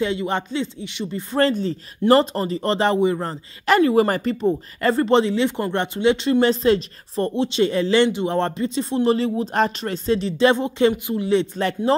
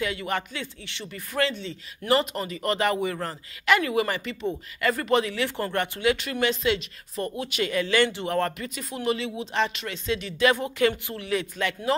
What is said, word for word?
tell you, at least it should be friendly, not on the other way around. Anyway, my people, everybody leave congratulatory message for Uche Elendu, our beautiful Nollywood actress. Say the devil came too late. Like, no